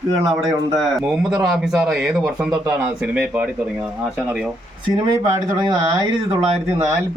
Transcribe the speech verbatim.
അവിടെയുണ്ട്. മുഹമ്മദ് റാഫി സാറ് ഏത് വർഷം തൊട്ടാണ് സിനിമയിൽ പാടി തുടങ്ങിയത് ആശാൻ അറിയോ? സിനിമയിൽ പാടി തുടങ്ങിയത് ആയിരത്തി തൊള്ളായിരത്തി നാല്പത്തി